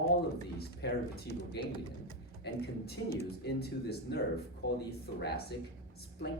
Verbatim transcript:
all of these paravertebral ganglion and continues into this nerve called the thoracic splanchnion.